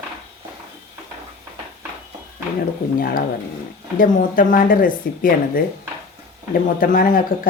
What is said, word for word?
അതിനോട് കുഞ്ഞാള പറഞ്ഞു എൻ്റെ മൂത്തമ്മാൻ്റെ റെസിപ്പിയാണിത്. എൻ്റെ മൂത്തമ്മാനെ നിങ്ങൾക്ക്